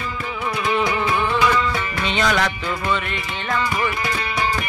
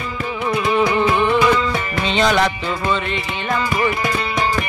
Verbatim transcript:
নিয়লা তো ভরে গেলাম বই